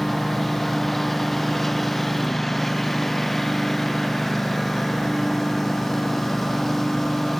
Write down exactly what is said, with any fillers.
(no speech)